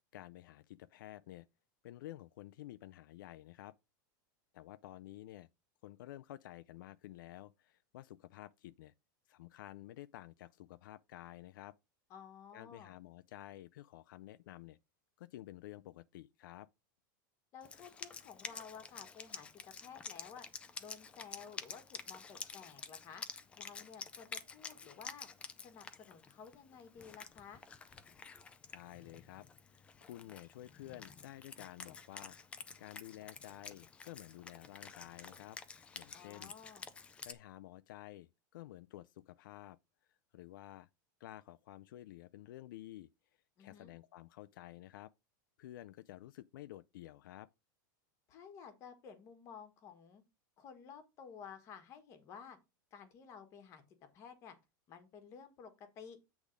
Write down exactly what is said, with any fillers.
การไปหาจิตแพทย์เนี่ยเป็นเรื่องของคนที่มีปัญหาใหญ่นะครับแต่ว่าตอนนี้เนี่ยคนก็เริ่มเข้าใจกันมากขึ้นแล้วว่าสุขภาพจิตเนี่ยสำคัญไม่ได้ต่างจากสุขภาพกายนะครับอ๋การไปอหาหมอใจเพื่อขอคำแนะนำเนี่ยก็จึงเป็นเรื่องปกติครับ แล้วถ้าเพื่อนของเราอะค่ะไปหาจิตแพทย์แล้วอะโดนแซวหรือว่าถูกมองแปลกๆล่ะคะเราเนี่ยควรจะพูดหรือว่าสนับสนุนเขายังไงดีล่ะคะได้เลยครับคุณเนี่ยช่วยเพื่อนได้ด้วยการบอกว่าการดูแลใจก็เหมือนดูแลร่างกายนะครับอย่างอ๋อเช่นไปหาหมอใจก็เหมือนตรวจสุขภาพหรือว่ากล้าขอความช่วยเหลือเป็นเรื่องดีอือฮึ แค่แสดงความเข้าใจนะครับเพื่อนก็จะรู้สึกไม่โดดเดี่ยวครับ ถ้าอยากจะเปลี่ยนมุมมองของคนรอบตัวค่ะให้เห็นว่าการที่เราไปหาจิตแพทย์เนี่ยมันเป็นเรื่องปกติ